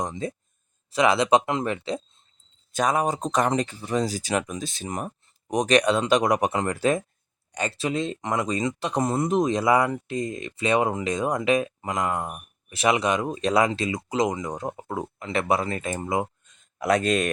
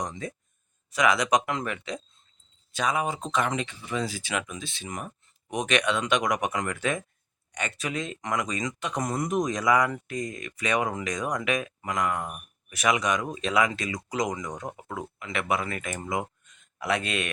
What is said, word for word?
ఉంది. సరే అదే పక్కన పెడితే చాలా వరకు కామెడీకి ప్రిఫరెన్స్ ఇచ్చినట్టుంది సినిమా. ఓకే, అదంతా కూడా పక్కన పెడితే యాక్చువల్లీ మనకు ఇంతకుముందు ఎలాంటి ఫ్లేవర్ ఉండేదో, అంటే మన విశాల్ గారు ఎలాంటి లుక్లో ఉండేవారో అప్పుడు, అంటే భరణి టైంలో, అలాగే